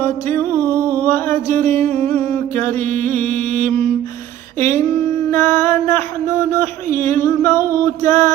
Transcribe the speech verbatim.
وأجر كريم. إنا نحن نحيي الموتى